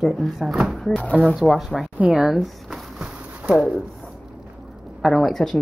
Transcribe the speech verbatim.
get inside the fridge. I'm going to wash my hands because I don't like touching